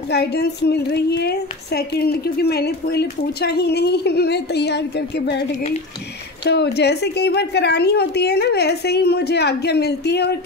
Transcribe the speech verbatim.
Guidance मिल रही है second, क्योंकि मैंने पहले पूछा ही नहीं, मैं तैयार करके बैठ गई। तो जैसे कई बार करानी होती है ना, वैसे ही मुझे आज्ञा मिलती है और